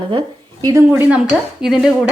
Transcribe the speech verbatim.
അത് ഇതും കൂടി നമുക്ക് ഇതിൻ്റെ കൂടെ